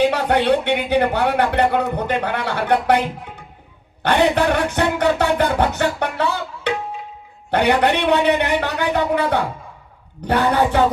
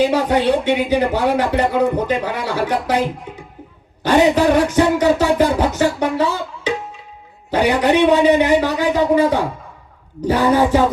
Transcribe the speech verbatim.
नियमाचा योग्य रीतीने पालन आपल्याकडून होते म्हणायला हरकत नाही. अरे जर रक्षण करतात जर भक्षक बनला तर या गरीबाने न्याय मागायचा कुणाचा? ज्ञानाच्या